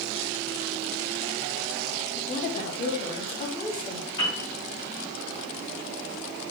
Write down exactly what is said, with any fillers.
What about your birds from Lisa?